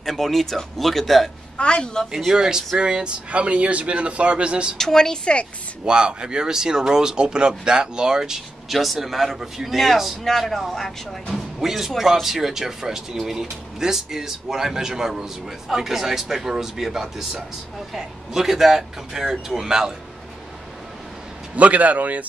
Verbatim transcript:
And Bonita, look at that. I love this. In your rose. experience, how many years have you been in the flower business? twenty-six. Wow. Have you ever seen a rose open up that large just in a matter of a few days? No, not at all, actually. We it's use gorgeous. props here at Jeff Fresh, Teeny Weeny. This is what I measure my roses with okay. because I expect my roses to be about this size. Okay. Look at that compared to a mallet. Look at that, audience.